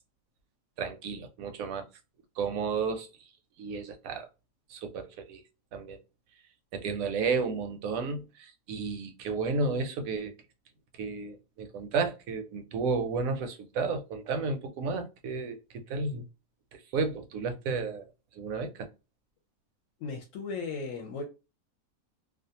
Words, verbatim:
tranquilos, mucho más cómodos y, y ella está súper feliz también, metiéndole un montón. Y qué bueno eso que, que me contás, que tuvo buenos resultados. Contame un poco más, ¿qué, qué tal te fue? ¿Postulaste a alguna beca? Me estuve, voy-